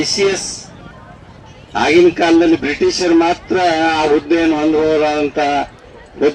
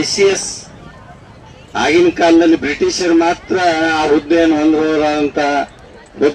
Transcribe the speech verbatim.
ICS ಆಗಿನ ಕಾಲದಲ್ಲಿ ಬ್ರಿಟಿಷರು ಮಾತ್ರ ಆ ಹುದ್ದೆಯನ್ನು ಹೊಂದುವವರಂತ